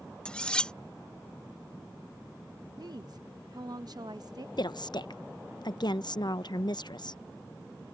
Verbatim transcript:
Please, how long shall I stay? It'll stick. Again snarled her mistress.